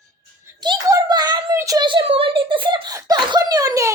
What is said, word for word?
কি করবো, আমি চুষে মোবাইল দিতেছিলাম তখনই ও নেই।